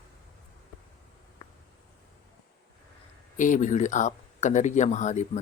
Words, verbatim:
ये भीड़ आप कंदरिया महादेव मंदिर